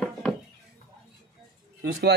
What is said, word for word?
उसके बाद